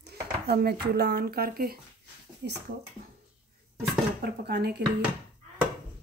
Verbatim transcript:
अब मैं चूल्हा ऑन करके इसको इसके ऊपर पकाने के लिए